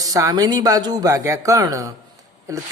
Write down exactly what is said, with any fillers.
સામેની બાજુ ભાગ્યા કર્ણ એટલે